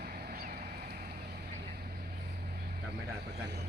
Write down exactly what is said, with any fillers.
จำไม่ได้ประกัน